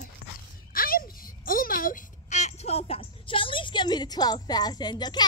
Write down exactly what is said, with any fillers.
I'm almost at twelve thousand. So at least get me to twelve thousand, okay?